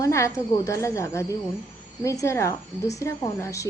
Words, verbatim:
पण आता गोदाला जागा देऊन मी जरा दुसऱ्या कोणाशी